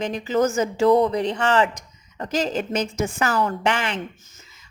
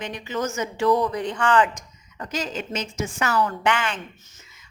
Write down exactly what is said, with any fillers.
When you close the door very hard, okay, it makes the sound bang.